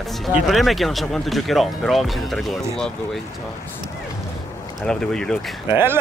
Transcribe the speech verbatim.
Il problema è che non so quanto giocherò, però mi siete tre gol. I love the way he talks. I love the way you look. Bella!